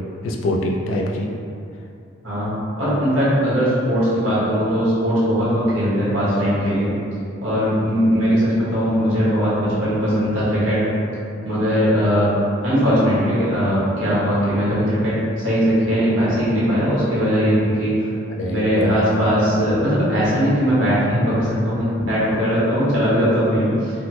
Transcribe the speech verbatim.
Sporting type की। हाँ, और इनफैक्ट अगर स्पोर्ट्स की बात करूँ तो स्पोर्ट्स बहुत लोग खेलते हैं पास टाइम के लिए। और म, मैं सच बताऊँ, मुझे बहुत बचपन में पसंद था क्रिकेट। मगर अनफॉर्चुनेटली क्या हुआ कि मैं कभी क्रिकेट सही से खेल नहीं पाया, सीख नहीं पाया। उसकी वजह ये थी कि अरे मेरे यार। आसपास, मतलब ऐसा नहीं कि मैं बैट नहीं पकड़ सकता हूँ, मैं बैट पकड़ लेता हूँ, चला भी जाता हूँ कहीं भी।